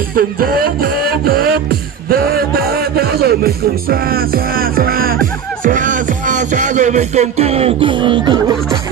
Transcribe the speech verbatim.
Cùng vỗ vỗ vỗ vỗ vỗ vỗ rồi mình cùng xoa xoa xoa xoa xoa xoa rồi mình cùng cu cu cu.